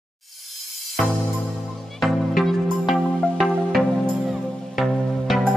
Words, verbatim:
(no speech)